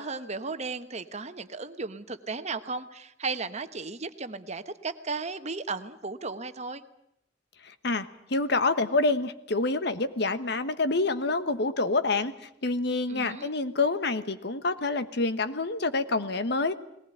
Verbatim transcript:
Hơn về hố đen thì có những cái ứng dụng thực tế nào không? Hay là nó chỉ giúp cho mình giải thích các cái bí ẩn vũ trụ hay thôi? À, hiểu rõ về hố đen nha, chủ yếu là giúp giải mã mấy cái bí ẩn lớn của vũ trụ á bạn. Tuy nhiên Ừm nha, hứm. cái nghiên cứu này thì cũng có thể là truyền cảm hứng cho cái công nghệ mới